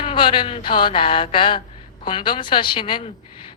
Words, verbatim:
한 걸음 더 나아가 공동서신은